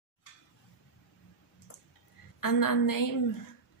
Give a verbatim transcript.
And a name